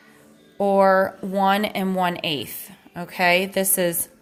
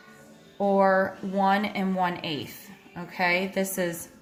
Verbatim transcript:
or one and one eighth. Okay, this is